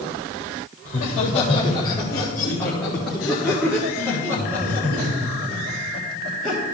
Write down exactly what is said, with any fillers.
(no speech)